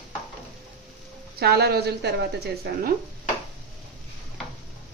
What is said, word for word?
చాలా రోజుల తర్వాత చేశాను.